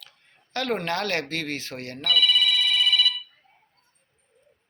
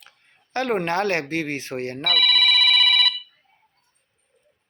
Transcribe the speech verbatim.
အဲ့လိုနားလည်ပြီးပြီဆိုရင်နောက်